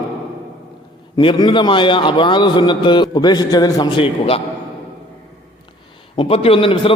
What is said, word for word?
നിർണിതമായ അബാദ് സുന്നത്ത് ഉപേക്ഷിച്ചതിൽ സംശയിക്കുക. മുപ്പത്തിയൊന്ന്